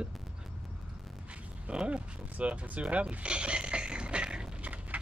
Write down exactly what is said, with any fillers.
All right, let's uh, let's see what happens.